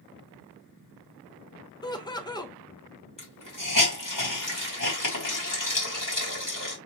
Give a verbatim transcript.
(no speech)